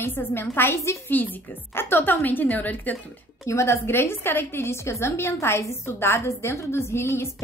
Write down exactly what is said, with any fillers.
doenças mentais e físicas. É totalmente neuroarquitetura. E uma das grandes características ambientais estudadas dentro dos Healing